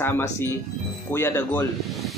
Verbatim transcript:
Sama si Kuya Dagol.